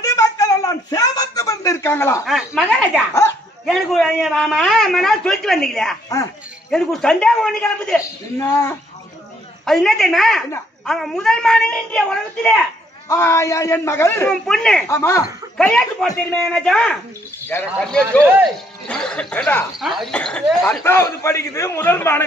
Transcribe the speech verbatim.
மக்கள் எல்லாம் சேவத்து வந்திருக்காங்களா மகாராஜா? எனக்கு மாமா மனால் சொல்லிட்டு வந்தீங்களா? எனக்கு ஒரு சந்தேகம் ஒண்ணு கிளம்புது. என்ன அது? என்ன தெரியுமா? அவன் முதல் மாநில இந்திய உலகத்திலே என் மகள் பொண்ணு ஆமா கையாட்டு போட தெரியுமா? என்னாச்சும் பத்தாவது படிக்குது முதல் மாநில